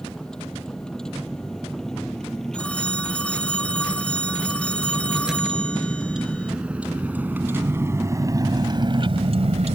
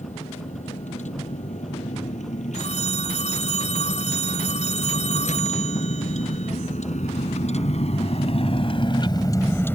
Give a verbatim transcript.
(no speech)